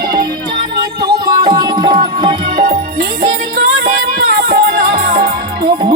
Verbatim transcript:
জানি তোমাকে কখনো নিজের করে পাবো না।